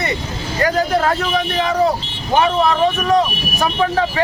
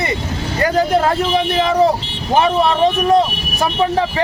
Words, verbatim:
ఏదైతే రాజీవ్ గాంధీ గారు వారు ఆ రోజుల్లో సంపన్న